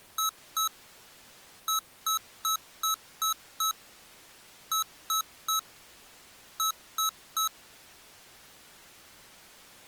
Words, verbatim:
(no speech)